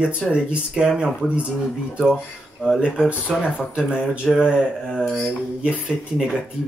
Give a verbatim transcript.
L'ampliazione degli schermi ha un po' disinibito uh, le persone, ha fatto emergere uh, gli effetti negativi